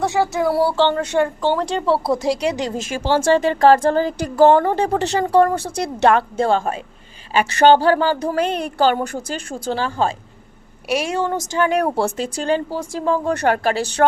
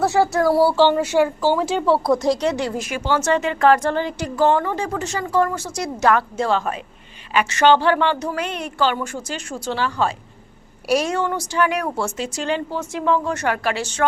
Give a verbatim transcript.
তৃণমূল কংগ্রেসের কমিটির পক্ষ থেকে ডিভিসি পঞ্চায়েতের কার্যালয়ের একটি গণ ডেপুটেশন কর্মসূচির ডাক দেওয়া হয়। এক সভার মাধ্যমে এই কর্মসূচির সূচনা হয়। এই অনুষ্ঠানে উপস্থিত ছিলেন পশ্চিমবঙ্গ সরকারের